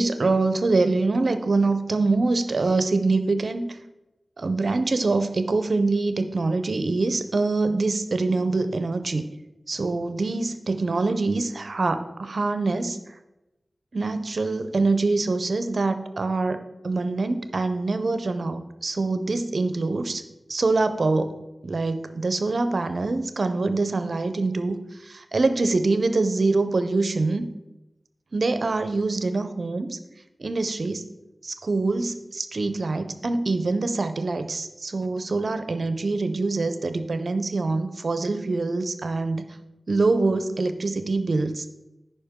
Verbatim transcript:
are also there, you know, like one of the most uh, significant uh, branches of eco-friendly technology is uh, this renewable energy. So these technologies ha- harness natural energy sources that are abundant and never run out. So this includes solar power. Like the solar panels convert the sunlight into electricity with a zero pollution. They are used in our homes, industries, schools, street lights, and even the satellites. So, solar energy reduces the dependency on fossil fuels and lowers electricity bills.